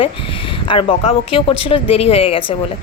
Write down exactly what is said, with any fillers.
আর বকাবকিও করছিল দেরি হয়ে গেছে বলে।